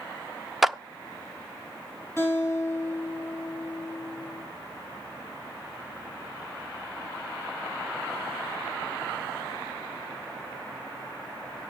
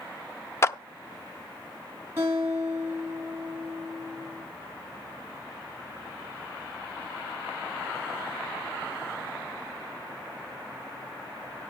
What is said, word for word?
(no speech)